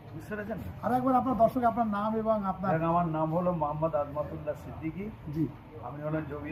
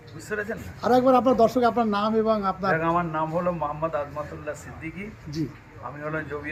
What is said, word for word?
বুঝতে পেরেছেন? আর একবার আপনার দর্শক আপনার নাম এবং আপনার। আমার নাম হলো মোহাম্মদ আজমাতুল্লাহ সিদ্দিকী। জি, আমি হলো